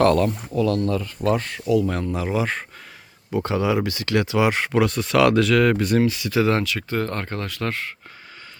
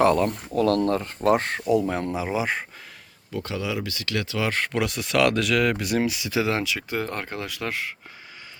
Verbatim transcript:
Sağlam olanlar var, olmayanlar var. Bu kadar bisiklet var. Burası sadece bizim siteden çıktı arkadaşlar.